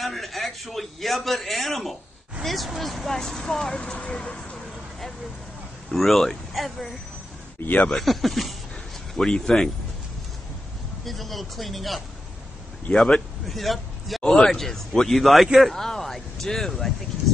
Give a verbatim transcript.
An actual yebbet animal. This was by far the weirdest thing ever. Really? Ever. Yebbet. What do you think? Needs a little cleaning up. Yebbet? Yep. Yep. Gorgeous. What, you like it? Oh, I do. I think he's